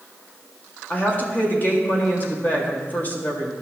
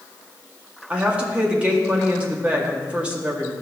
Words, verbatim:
I have to pay the gate money into the bank on the first of every month.